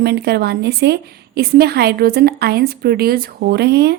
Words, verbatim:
करवाने से इसमें हाइड्रोजन आयंस प्रोड्यूस हो रहे हैं